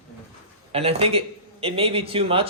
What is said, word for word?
And I think it, it may be too much